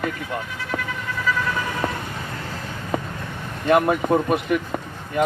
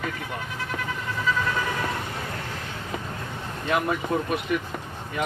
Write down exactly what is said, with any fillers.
की बात. या मंच पर उपस्थित